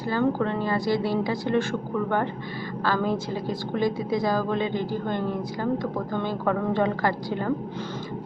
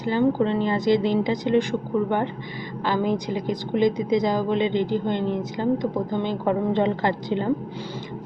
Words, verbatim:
ছিলাম করে নিয়ে আজকে দিনটা ছিল শুক্রবার। আমি ছেলেকে স্কুলে দিতে যাবো বলে রেডি হয়ে নিয়েছিলাম। তো প্রথমে গরম জল খাচ্ছিলাম।